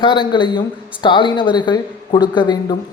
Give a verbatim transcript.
அதிகாரங்களையும் ஸ்டாலின் அவர்கள் கொடுக்க வேண்டும்.